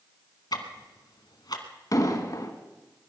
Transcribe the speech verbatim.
(no speech)